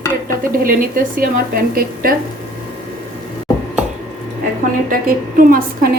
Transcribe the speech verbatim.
প্লেটটাতে ঢেলে নিতেছি আমার প্যানকেকটা। এখন এটাকে একটু মাঝখানে